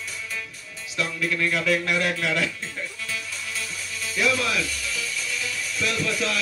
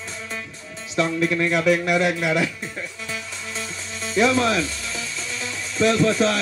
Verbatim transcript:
Stang dikene kadang nereng nereng. Ya man. Bell for time.